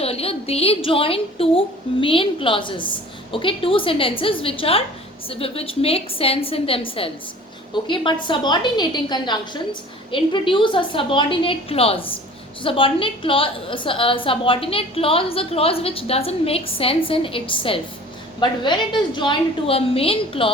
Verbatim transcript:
earlier, they join two main clauses. Okay, two sentences which are which make sense in themselves. Okay, but subordinating conjunctions introduce a subordinate clause. So subordinate clause, uh, subordinate clause is a clause which doesn't make sense in itself, but when it is joined to a main clause,